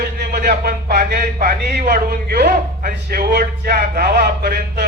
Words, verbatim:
योजनेमध्ये आपण पाणी पाणीही वाढवून घेऊ आणि शेवटच्या गावापर्यंत